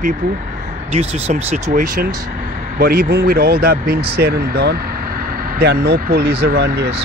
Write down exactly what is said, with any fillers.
people due to some situations. But even with all that being said and done, there are no police around here.